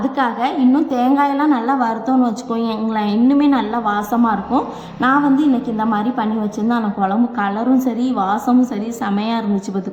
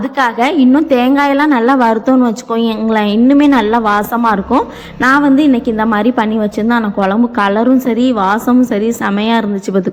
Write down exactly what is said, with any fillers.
அதுக்காக இன்னும் தேங்காயெல்லாம் நல்லா வறுத்தோன்னு வச்சுக்கோங்களேன், இன்னுமே நல்லா வாசமாக இருக்கும். நான் வந்து இன்றைக்கி இந்த மாதிரி பண்ணி வச்சுருந்தேன். ஆனால் குழம்பு கலரும் சரி வாசமும் சரி செமையாக இருந்துச்சு. பார்த்து